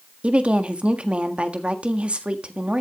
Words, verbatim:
He began his new command by directing his fleet to the north